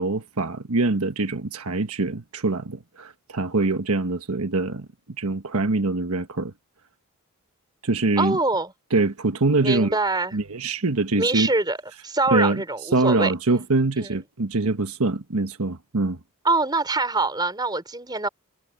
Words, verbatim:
由法院的这种裁决出来的，才会有这样的所谓的这种 criminal 的 record。就是哦，对普通的这种明白，民事的这民些事的骚扰这种无骚扰所谓。纠纷这些嗯。这些不算，没错，嗯。哦，那太好了，那我今天的